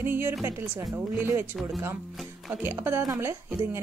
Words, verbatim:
ഇനി ഈ ഒരു പെറ്റൽസ് കണ്ടോ ഉള്ളിൽ വെച്ച് കൊടുക്കാം. ഓക്കെ, അപ്പോൾ അതാ നമ്മൾ ഇതിങ്ങനെ